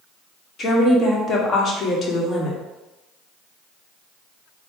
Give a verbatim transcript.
Germany backed up Austria to the limit.